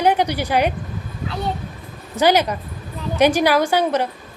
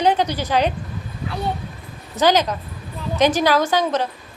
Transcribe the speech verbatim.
झाल्या का तुझ्या शाळेत? झाल्या का? त्यांची नावं सांग बरं.